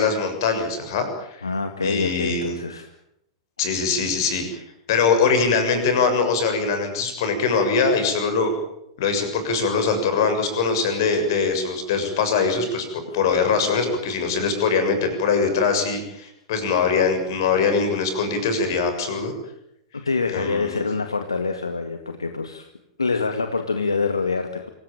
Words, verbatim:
las montañas, ajá. Ah, ok, ok, Y entonces. sí, sí, sí, sí, sí. Pero originalmente no, no, o sea, originalmente se supone que no había y solo lo, lo dicen porque solo los altos rangos conocen de, de esos, de esos pasadizos, pues por, por obvias razones, porque si no se les podrían meter por ahí detrás y pues no habría, no habría ningún escondite, sería absurdo. Sí, dejaría de ser Em, una fortaleza, vaya, porque pues les das la oportunidad de rodeártelo.